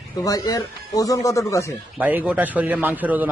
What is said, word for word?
তো ভাই এর ওজন কতটুকু আছে? ভাই এই গোটা শরীরে মাংসের ওজন